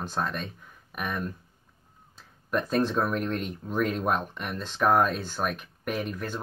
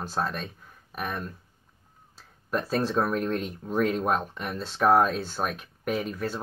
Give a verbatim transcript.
on Saturday. Um, but things are going really, really, really well, and the scar is like barely visible.